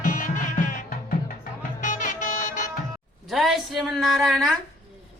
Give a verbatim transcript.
Jai Srimannarayana.